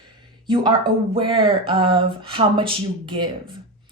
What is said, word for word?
You are aware of how much you give.